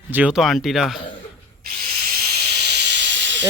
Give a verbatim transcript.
যেহেতু আন্টিরা